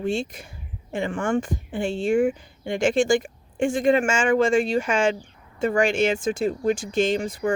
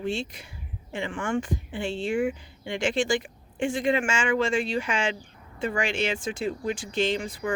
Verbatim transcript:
week, in a month, in a year, in a decade? Like, is it going to matter whether you had the right answer to which games were